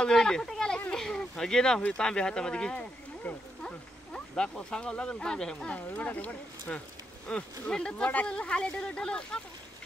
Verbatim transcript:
घे ना तांबे हातामध्ये घे दाखव सांगावं लागेल तांबे आहे म्हणून